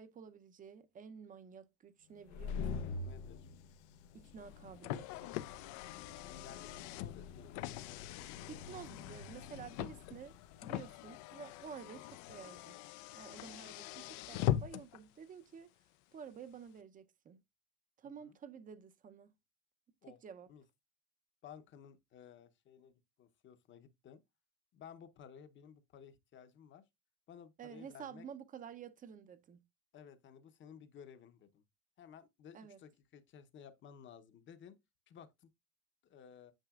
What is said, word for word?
sahip olabileceği en manyak güç ne biliyor musun? Nedir? İkna kabiliyeti. Hipnoz gibi. Mesela birisini diyorsun ve bu arabayı çok beğendin. Yani adamın arabasını çok beğendin. Bayıldım. Dedin ki bu arabayı bana vereceksin. Tamam tabii dedi sana. Tek oh, cevap. Mis. Bankanın e, şeyine gittin, C E O'suna gittin. Ben bu paraya, benim bu paraya ihtiyacım var. Bana bu parayı evet, hesabıma vermek... bu kadar yatırın dedin. Evet, hani bu senin bir görevin dedim. Hemen de evet. üç dakika içerisinde yapman lazım dedin. Bir baktın e,